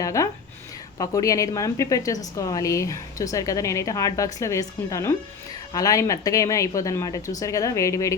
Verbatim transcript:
లాగా పకోడీ అనేది మనం ప్రిపేర్ చేసేసుకోవాలి. చూసారు కదా, నేనైతే హాట్ బాక్స్లో వేసుకుంటాను. అలా అని మెత్తగా ఏమీ అయిపోదు అనమాట. చూసారు కదా, వేడి వేడి